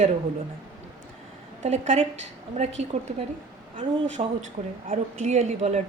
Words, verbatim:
আরও হলো না। তাহলে কারেক্ট আমরা কি করতে পারি, আরও সহজ করে, আরও ক্লিয়ারলি বলার